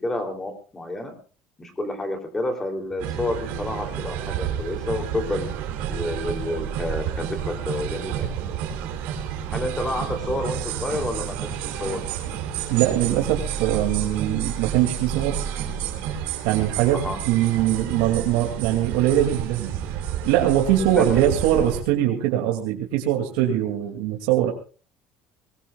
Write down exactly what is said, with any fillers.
فاكرها مواقف معيّنة، مش كل حاجة فاكرها، فالصور دي بصراحة بتبقى حاجة كويسة وبتفضل ل لل ك كذكرى جميلة. هل أنت بقى عندك صور وأنت صغير والّا ما كانش في صور؟ لأ للأسف آمم ما كانش في صور، يعني حاجات أها. م م يعني قليلة جدًا. لأ هو في صور اللي هي الصور الإستوديو وكده قصدي، في صور إستوديو متصورة.